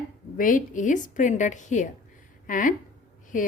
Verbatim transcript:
weight is printed here, and here